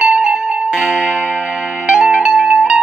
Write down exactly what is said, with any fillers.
(no speech)